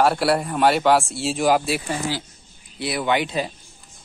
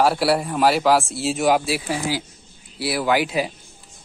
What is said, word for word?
Dark colour है हमारे पास। ये जो आप देख रहे हैं ये वाइट है।